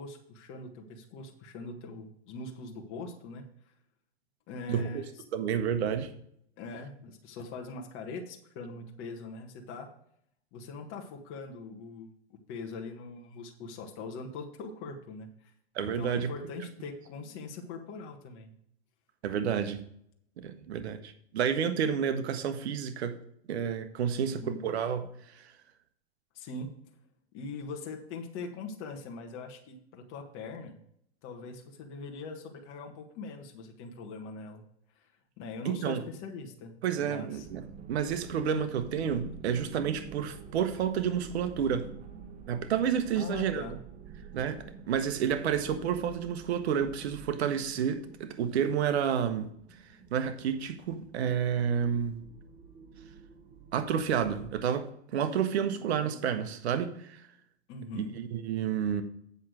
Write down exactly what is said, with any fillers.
puxando o teu pescoço, puxando teu, os músculos do rosto, né? É, do rosto também, verdade. É, as pessoas fazem umas caretas puxando muito peso, né? Você, tá, você não tá focando o, o peso ali no músculo só, você tá usando todo o teu corpo, né? É verdade. Então é importante ter consciência corporal também. É verdade, é verdade. Daí vem o termo, né? Educação física, é, consciência corporal. Sim, e você tem que ter constância, mas eu acho que para tua perna, talvez você deveria sobrecarregar um pouco menos se você tem problema nela. Né? Eu não então, sou especialista. Pois é, mas... mas esse problema que eu tenho é justamente por, por falta de musculatura. Talvez eu esteja ah, exagerando, tá. né? Mas esse, ele apareceu por falta de musculatura. Eu preciso fortalecer. O termo era, não é raquítico, é atrofiado. Eu tava com atrofia muscular nas pernas, sabe? Uhum. E,